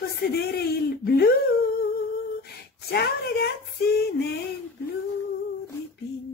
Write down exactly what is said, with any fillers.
possedere il blu. Ciao ragazzi, nel blu dipinto.